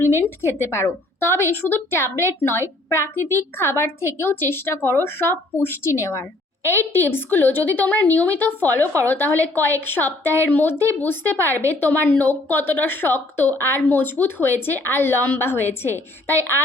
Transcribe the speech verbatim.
Supplement খেতে পারো। তবে শুধু ট্যাবলেট নয়, প্রাকৃতিক খাবার থেকেও চেষ্টা করো সব পুষ্টি নেওয়ার। এই টিপসগুলো যদি তোমরা নিয়মিত ফলো করো তাহলে কয়েক সপ্তাহের মধ্যেই বুঝতে পারবে তোমার নখ কতটা শক্ত আর মজবুত হয়েছে আর লম্বা হয়েছে। তাই